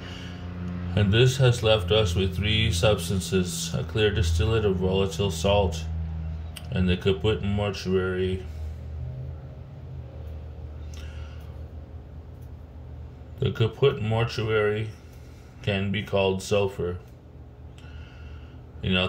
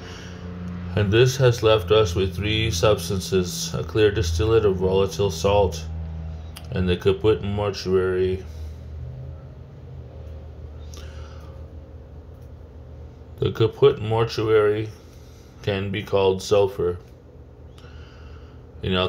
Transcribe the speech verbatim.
And this has left us with three substances, a clear distillate of volatile salt, and the Kaput mortuary. The Kaput mortuary can be called sulfur. In